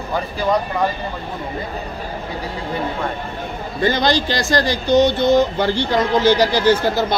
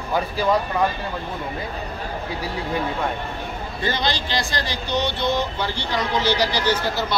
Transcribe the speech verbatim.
और इसके बाद पड़ाव इतने मजबूत होंगे कि दिल्ली झेल नहीं पाएगी। विनय भाई कैसे देखते हो जो वर्गीकरण को लेकर के देश के अंदर